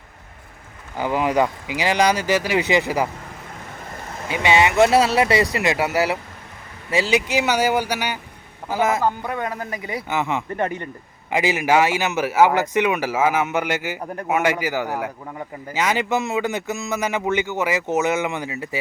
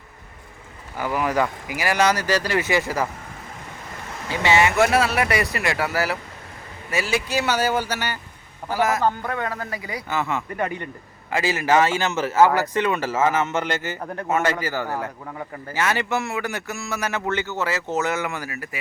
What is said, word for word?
അപ്പം ഇതാ ഇങ്ങനെയല്ലാന്ന് ഇദ്ദേഹത്തിൻ്റെ വിശേഷം. ഇതാ ഈ മാംഗോൻ്റെ നല്ല ടേസ്റ്റ് ഉണ്ട് കേട്ടോ. എന്തായാലും നെല്ലിക്കയും അതേപോലെ തന്നെ നല്ല നമ്പർ വേണമെന്നുണ്ടെങ്കിൽ ഇതിൻ്റെ അടിയിലുണ്ട് അടിയിലുണ്ട് ആ ഈ നമ്പർ ആ ഫ്ലെക്സിലും ഉണ്ടല്ലോ, ആ നമ്പറിലേക്ക് കോൺടാക്ട് ചെയ്താൽ മതി അല്ലേ. ഞാനിപ്പം ഇവിടെ നിൽക്കുമ്പോൾ തന്നെ പുള്ളിക്ക് കുറേ കോളുകളിലും വന്നിട്ടുണ്ട്.